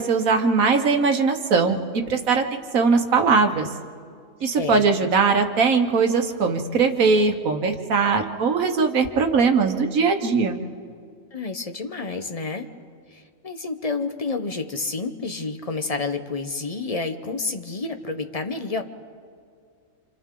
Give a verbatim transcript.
você usar mais a imaginação e prestar atenção nas palavras. Isso pode Certo. ajudar até em coisas como escrever, conversar ou resolver problemas do dia a dia. Ah, isso é demais, né? Mas então, tem algum jeito simples de começar a ler poesia e conseguir aproveitar melhor?